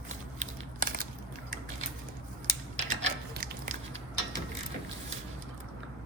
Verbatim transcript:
(no speech)